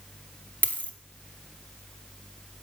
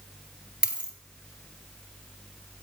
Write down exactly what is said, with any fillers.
(no speech)